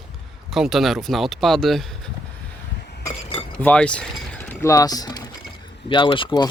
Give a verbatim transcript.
kontenerów na odpady, Weiss Glass, białe szkło